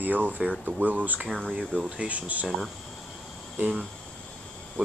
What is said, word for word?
The elevator at the Willows County Rehabilitation Center in